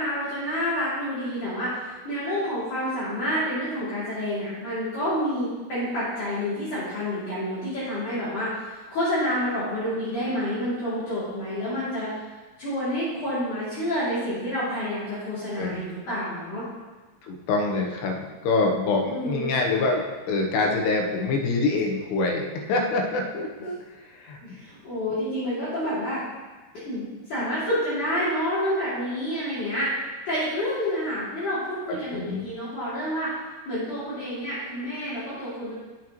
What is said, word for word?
เราจะน่ารักดูดีแต่ว่าในเรื่องของความสามารถในเรื่องของการแสดงอ่ะมันก็มีเป็นปัจจัยหนึ่งที่สำคัญเหมือนกันที่จะทำให้แบบว่าโฆษณามันออกมาดูดีได้ไหมมันตรงโจทย์ไหมแล้วมันจะชวนให้คนมาเชื่อในสิ่งที่เราพยายามจะโฆษณาหรือเปล่าเนาะถูกต้องเลยครับก็บอกง่ายๆเลยว่าเออการแสดงผมไม่ดีที่เองห่วยโอ้จริงๆมันก็ต้องแบบว่าสามารถฝึกกันได้เนาะเรื่องแบบนี้อะไรอย่างเงี้ยแต่อีกเรื่องนึงนะคะที่เราพูดคุยกันเมื่อกี้เนาะพอเรื่องว่าเหมือนตัวคุณเองเนี่ยคุณแม่แล้วก็ตัวคุณ